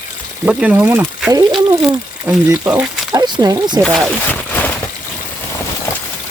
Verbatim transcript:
Ba't kinuha mo na? Ay, ano? Ay, hindi pa oh. Ayos na yun, sira eh.